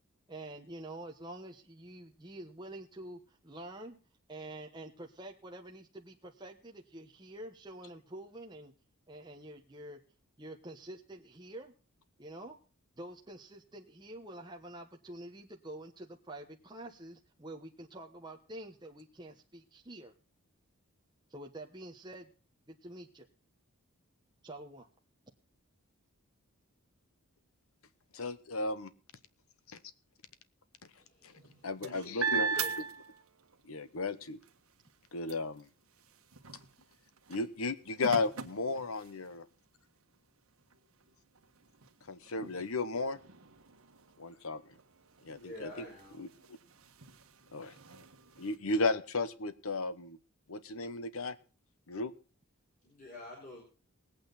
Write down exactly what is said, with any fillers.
And, you know, as long as you, you is willing to learn and, and perfect whatever needs to be perfected, if you're here showing improving and, and you're, you're, you're consistent here, you know, those consistent here will have an opportunity to go into the private classes where we can talk about things that we can't speak here. So with that being said, good to meet you. Shalom. So, um, I, I was looking at, yeah, gratitude. Good. Um, you, you, you got more on your conservative. Are you a more? One sovereign. Yeah, I think, yeah, I think we, all right. You, you got a trust with, um, what's the name of the guy? Drew? Yeah, I know.